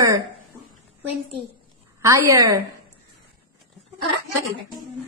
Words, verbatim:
twenty. Higher.